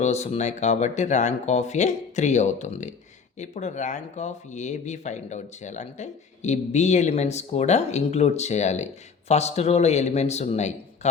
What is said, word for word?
Rose ఉన్నాయి కాబట్టి rank of A three అవుతుంది. ఇప్పుడు rank of AB find out చేయాలి. అంటే ఈ బి ఎలిమెంట్స్ కూడా ఇంక్లూడ్ చేయాలి. ఫస్ట్ రోలో ఎలిమెంట్స్ ఉన్నాయి